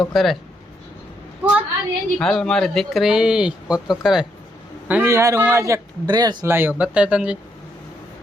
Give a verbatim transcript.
કરાય હાલ મારી દીકરી પોતો કરાય. હાજી હારું હું આજે ડ્રેસ લાવ્યો બતાય તને.